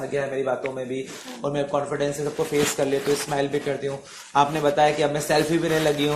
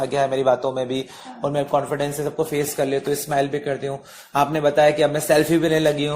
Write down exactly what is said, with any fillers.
गया है मेरी बातों में भी, और मैं कॉन्फिडेंस से सबको फेस कर लेती हूँ, स्माइल भी करती हूँ। आपने बताया कि अब मैं सेल्फी भी नहीं लगी हूँ।